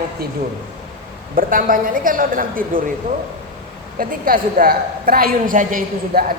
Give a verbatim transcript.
tidur. Bertambahnya ini kalau dalam tidur itu ketika sudah terayun saja itu sudah